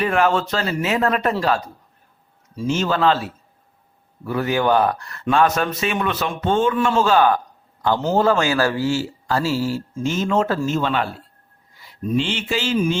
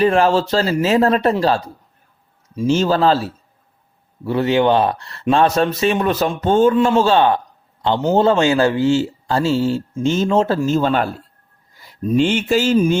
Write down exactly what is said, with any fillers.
రావచ్చు అని నేను అనటం కాదు, నీవనాలి. గురుదేవా, నా సంశయములు సంపూర్ణముగా అమూలమైనవి అని నీ నోట నీవనాలి. నీకై నీ